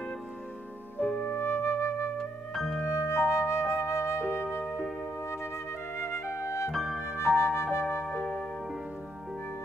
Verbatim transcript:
(no speech)